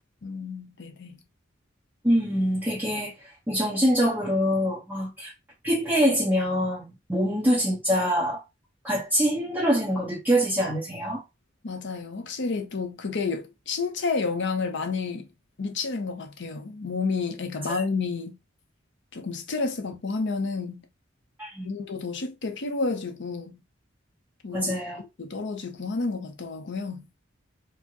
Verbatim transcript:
음 네네. 음 되게 이 정신적으로 막 피폐해지면 몸도 진짜 같이 힘들어지는 거 느껴지지 않으세요? 맞아요. 확실히 또 그게 여 신체에 영향을 많이 미치는 것 같아요. 몸이 아니 그러니까 맞아요. 마음이 쪼금 스트레스받고 하면은 음. 눈도 더 쉽게 피로해지고 또 맞아요. 집중력도 떨어지고 하는 것 같더라고요.